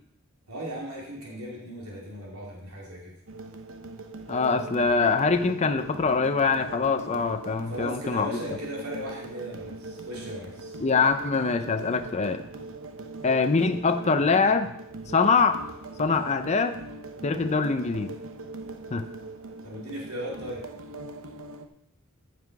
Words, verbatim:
اه يا عم، هاري كين كان جايب اتنين وتلاتين ولا اربعة وتلاتين حاجه زي كده. اه اصل هاري كين كان لفترة قريبة يعني، خلاص اه تمام كده خلاص ممكن كده يا معقول باشا، شوية. كده فرق واحد ليا يا ريس، وش يا ريس. يا عم ماشي، هسألك سؤال. آه مين أكتر لاعب صنع صنع أهداف في تاريخ الدوري الإنجليزي؟ طب اديني اختيارات طيب.